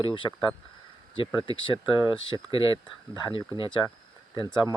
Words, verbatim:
येऊ शकतात. जे प्रतीक्षित शेतकरी आहेत धान विकण्याच्या त्यांचा